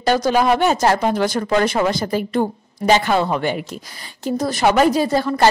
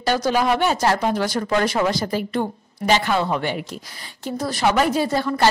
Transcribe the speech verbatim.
এটাও তোলা হবে আর চার পাঁচ বছর পরে সবার সাথে একটু দেখাও হবে আর কি। কিন্তু সবাই যেহেতু এখন